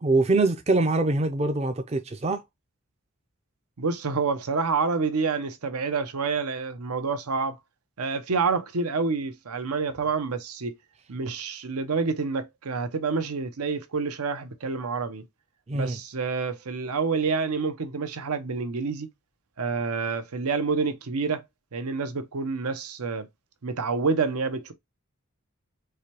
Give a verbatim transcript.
وفي ناس بتتكلم عربي هناك برضو، ما اعتقدش صح؟ بص، هو بصراحة عربي دي يعني استبعدها شوية لأن الموضوع صعب. آه، في عرب كتير قوي في ألمانيا طبعا، بس مش لدرجة إنك هتبقى ماشي تلاقي في كل شارع واحد بيتكلم عربي. امم. بس آه، في الأول يعني ممكن تمشي حالك بالإنجليزي، آه، في اللي هي المدن الكبيرة، لأن الناس بتكون ناس آه، متعودة إن هي بتشوف